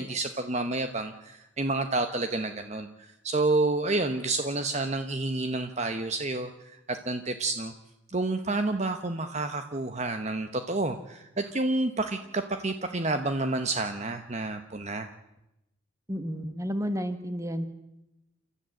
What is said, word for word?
hindi sa pagmamayabang, may mga tao talaga na gano'n. So, ayun, gusto ko lang sanang ihingi ng payo sa'yo at ng tips 'no, kung paano ba ako makakakuha ng totoo at yung paki kapaki-pakinabang naman sana na puna. Mm, alam mo naintindihan